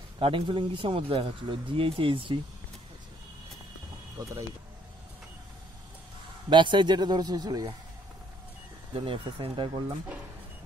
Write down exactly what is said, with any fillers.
Cutting feeling কিসের মধ্যে দেখাচ্ছিল? GH HD. কতটা ব্যাক সাইড যেটা ধরেছে চলে যা, জন্য এফএস এন্টার করলাম।